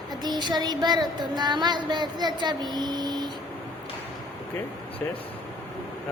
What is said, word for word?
হাদিসের ইবারত নামাজ বেঁচে যাবি। ওকে, শেষ।